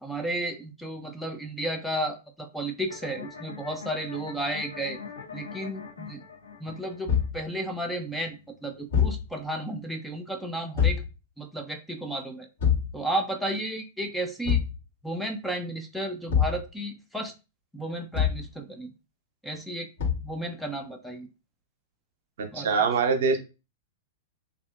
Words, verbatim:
हमारे जो मतलब इंडिया का मतलब पॉलिटिक्स है उसमें बहुत सारे लोग आए गए, लेकिन मतलब जो पहले हमारे मेन मतलब जो पुरुष प्रधानमंत्री थे उनका तो नाम हर एक मतलब व्यक्ति को मालूम है। तो आप बताइए एक ऐसी वुमेन प्राइम मिनिस्टर जो भारत की फर्स्ट वुमेन प्राइम मिनिस्टर बनी, ऐसी एक वुमेन का नाम बताइए। और अच्छा, हमारे देश